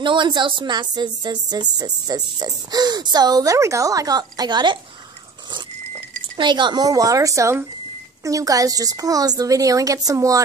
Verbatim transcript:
no one else masses this, this, this, this, this. So there we go. I got, I got it. I got more water. So you guys just pause the video and get some water.